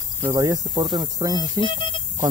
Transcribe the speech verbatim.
Las bahías se portan extrañas así.